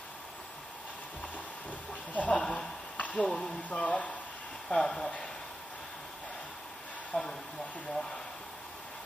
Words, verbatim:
Jó, mint a hátra előtt, ugye.